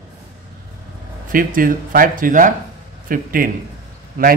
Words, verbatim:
five three are fifteen. nine